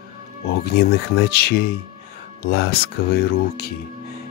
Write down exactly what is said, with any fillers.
огненных ночей ласковые руки